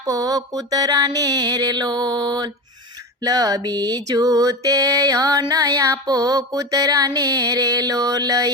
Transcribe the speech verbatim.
કૂતરાને રે લોલ બીજું તે અન આપો કૂતરાને રે લોલ।